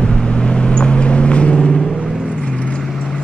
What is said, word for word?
(no speech)